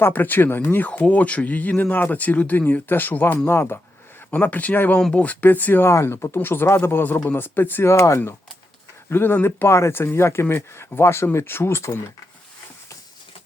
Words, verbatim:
проста причина. Не хочу, її не треба цій людині, те, що вам треба. Вона причиняє вам боль спеціально, тому що зрада була зроблена спеціально. Людина не париться ніякими вашими чувствами.